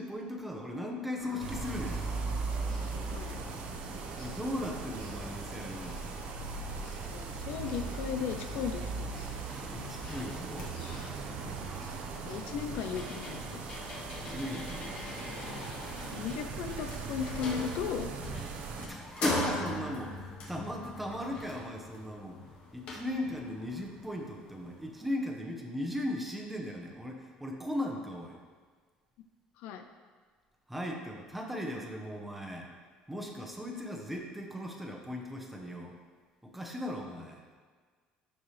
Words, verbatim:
ポイントカード俺何回葬式するねん。どうなってるのお前のせいや今。葬儀いっかいでいちポイントです。いちねんかん入れてにひゃくポイントポイントになるとそんなもんたまってたまるかよお前。そんなもんいちねんかんでにじゅうポイントってお前いちねんかんでみちにじゅうにん死んでんだよね。俺俺コナンかおい。はいはいってたたりだよそれもうお前。もしくはそいつが絶対殺したりはポイント欲しさによ。おかしいだろお前。